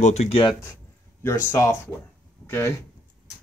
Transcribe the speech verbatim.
able to get your software, okay?